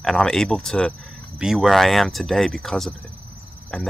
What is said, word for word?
And I'm able to be where I am today because of it. And